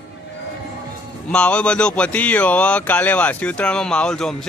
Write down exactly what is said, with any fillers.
માહોલ બધો પતી ગયો. હવે કાલે વાસી ઉત્તરાયણમાં માહોલ જોમશે.